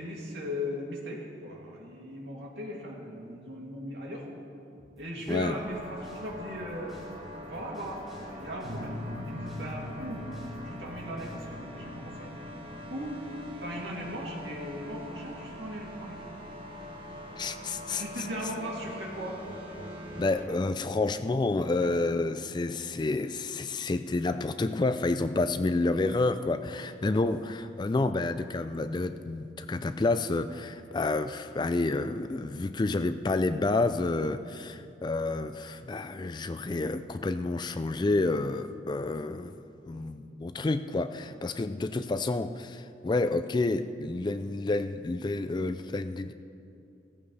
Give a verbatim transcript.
miss, heu, mistake, quoi. Ils m'ont raté, enfin, ils ont ils m'ont mis ailleurs et je vais dans Ouais. l'administration, je leur dis, heu: «Voilà, bah, il y a un problème». Ils me disent: «Ben, nous, tu termines l'année parce que j'ai commencé ou tu as une année blanche et l'an prochain, tu seras en électronique». Si tu étais à ma place, tu ferais quoi? Bah, euh, franchement, euh, c'est- c'est- c'est- c'était n'importe quoi. Enfin, ils ont pas assumé leur erreur, quoi. Mais bon, euh, non, bah, de qu'à de, de qu'à ta place, euh, bah, pff, allez, euh, vu que j'avais pas les bases, euh, euh, bah, j'aurais euh, complètement changé euh, euh, mon truc, quoi. Parce que de toute façon, ouais, ok, l'année